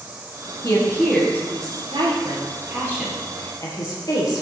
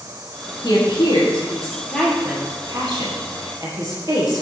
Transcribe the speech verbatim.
He appeared to be stifling with passion, and his face